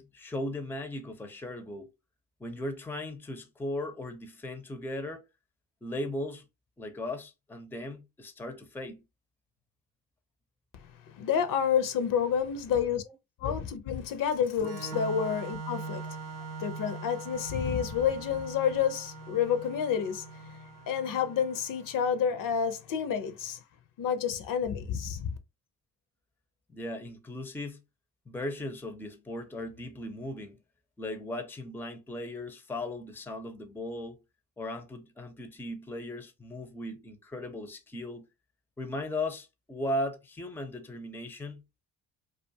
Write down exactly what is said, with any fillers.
show the magic of a shared goal. When you're trying to score or defend together, labels like us and them start to fade. There are some programs that use football to bring together groups that were in conflict. Different ethnicities, religions, or just rival communities, and help them see each other as teammates, not just enemies. The inclusive versions of the sport are deeply moving, like watching blind players follow the sound of the ball or ampu- amputee players move with incredible skill. Remind us what human determination